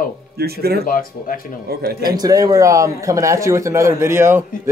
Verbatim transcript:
Oh, you should be in a box full. Actually, no. Okay. And today we're um, coming at you with another video.